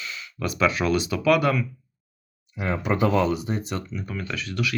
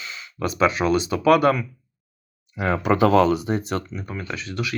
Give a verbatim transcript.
двадцять першого листопада. Продавали, здається, от не пам'ятаю, щось до